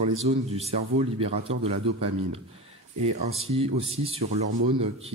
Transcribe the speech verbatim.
dans les zones du cerveau libérateur de la dopamine, et ainsi aussi sur l'hormone qui